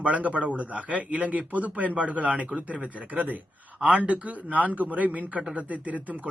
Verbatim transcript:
வழங்கப்பட உள்ளதாக இலங்கை பொது பயன்பாடுகள் ஆணைக்குழு தெரிவித்திருக்கிறது. ஆண்டுக்கு நான்கு முறை மின் கட்டணத்தை திருத்தும்